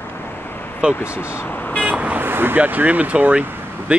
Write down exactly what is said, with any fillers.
focuses. We've got your inventory.